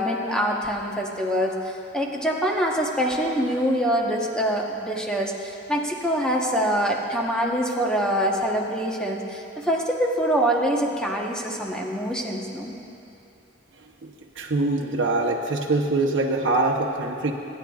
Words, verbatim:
mid-autumn festivals. Like Japan has a special New Year dis- uh, dishes. Mexico has uh, tamales for uh, celebrations. The festival food always carries some emotions, no? True, the, like festival food is like the heart of a country.